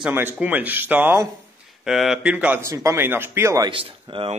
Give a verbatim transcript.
Samais kumeļš stāv. Pirmkārt, es viņu pamēģināšu pielaist.